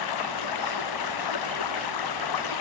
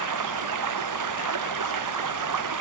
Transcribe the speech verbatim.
(no speech)